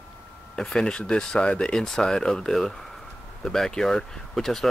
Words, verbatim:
and finish this side, the inside of the the backyard, which I still